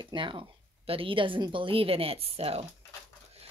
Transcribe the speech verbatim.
now, but he doesn't believe in it, so